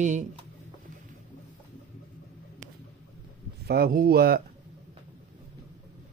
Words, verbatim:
فهو